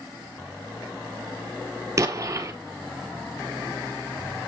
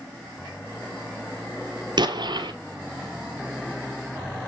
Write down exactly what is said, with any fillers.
(no speech)